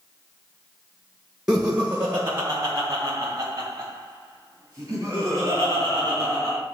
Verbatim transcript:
(no speech)